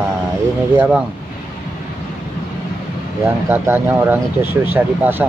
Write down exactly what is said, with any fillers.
Nah, ini dia bang, yang katanya orang itu susah dipasang.